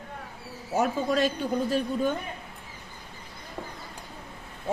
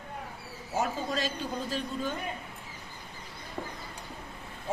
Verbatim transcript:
অল্প করে একটু হলুদের গুঁড়ো,